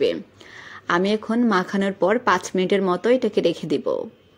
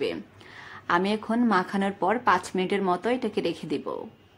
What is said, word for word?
আমি এখন মাখানোর পর পাঁচ মিনিটের মতো এটাকে রেখে দিব।